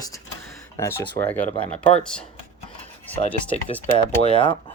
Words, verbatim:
That's just where I go to buy my parts. So I just take this bad boy out.